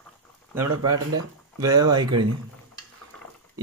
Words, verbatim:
നമ്മുടെ പാട്ടിൻ്റെ വേവായി കഴിഞ്ഞ്